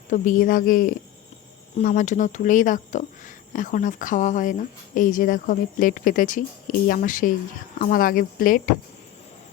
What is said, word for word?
তো বিয়ের আগে মামার জন্য তুলেই রাখতো, এখন আর খাওয়া হয় না। এই যে দেখো আমি প্লেট পেতেছি, এই আমার সেই আমার আগের প্লেট।